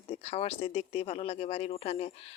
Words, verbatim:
খাওয়ার চেয়ে দেখতেই ভালো লাগে বাড়ির উঠানে